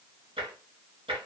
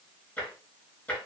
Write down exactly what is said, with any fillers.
(no speech)